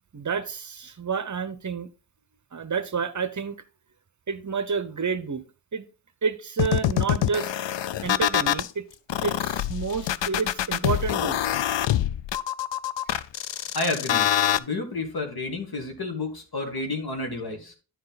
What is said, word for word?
That's why I'm think. Uh, that's why I think it much a great book. It it's uh, not just entertaining. It it's most it's important book. I agree. Do you prefer reading physical books or reading on a device?